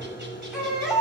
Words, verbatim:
(no speech)